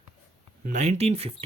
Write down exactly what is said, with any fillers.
nineteen fifty